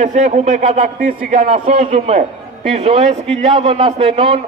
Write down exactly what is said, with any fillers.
Έχουμε κατακτήσει για να σώζουμε τις ζωές χιλιάδων ασθενών